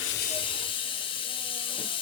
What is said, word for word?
(no speech)